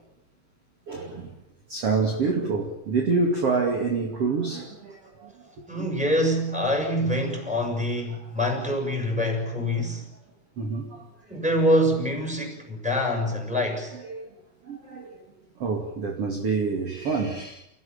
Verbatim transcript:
Sounds beautiful. Did you try any cruise? Mm, yes, I went on the Mantobi River cruise. Mhm. There was music, dance, and lights. Oh, that must be fun.